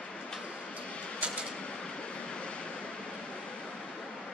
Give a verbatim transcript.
(no speech)